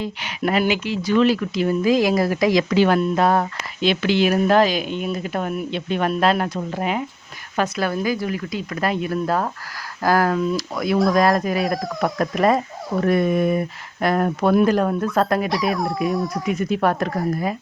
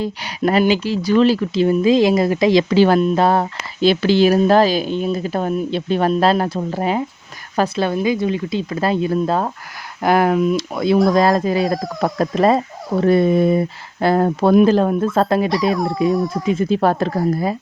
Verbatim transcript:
நான் இன்னைக்கு ஜூலி குட்டி வந்து எங்ககிட்ட எப்படி வந்தா எப்படி இருந்தா எங்ககிட்ட வந் எப்படி வந்தான்னு நான் சொல்கிறேன். ஃபஸ்ட்டில் வந்து ஜூலி குட்டி இப்படி தான் இருந்தா. இவங்க வேலை செய்கிற இடத்துக்கு பக்கத்தில் ஒரு பொந்தில் வந்து சத்தம் கேட்டுகிட்டே இருந்திருக்கு. இவங்க சுற்றி சுற்றி பார்த்துருக்காங்க.